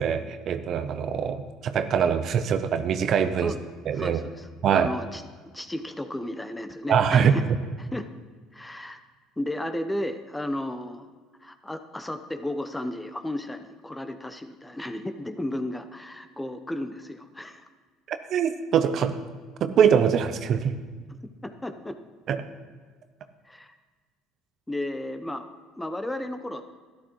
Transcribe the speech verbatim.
で、えっと、なんかあの、カタカナの文章とかで短い文章でね。そうですそうです。あの、はい。父既得みたいなやつね。あ、はい。で、あれで、あの、あ, あさって午後さんじ本社に来られたしみたいなね、伝聞がこう来るんですよ。ちょっとかかっこいいと思っちゃうんですけどね。で、まあ、まあ、我々の頃